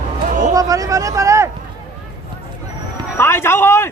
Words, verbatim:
好啊，快啲快啲快啲！帶走佢！